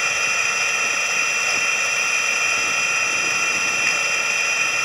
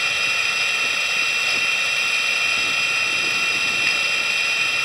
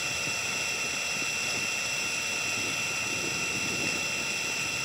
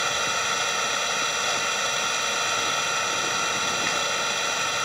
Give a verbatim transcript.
(no speech)